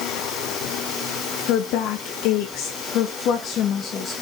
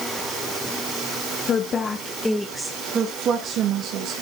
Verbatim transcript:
Her back aches, her flexor muscles